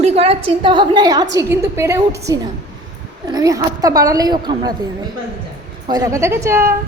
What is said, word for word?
চুরি করার চিন্তা ভাবনায় আছি, কিন্তু পেরে উঠছি না। আমি হাতটা বাড়ালেই ও কামড়াতে যাবে। হয় দেখা দেখেছ।